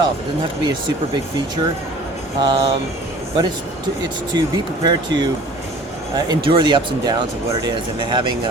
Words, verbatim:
It doesn't have to be a super big feature, um, but it's to, it's to be prepared to uh, endure the ups and downs of what it is, and having